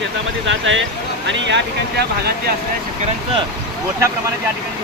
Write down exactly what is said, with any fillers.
शेतामध्ये जात आहे आणि या ठिकाणच्या भागात जे असणाऱ्या शेतकऱ्यांचं मोठ्या प्रमाणात या ठिकाणी